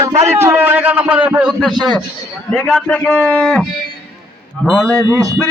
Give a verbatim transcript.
এগারো নম্বরের উদ্দেশ্যে এখান থেকে বলের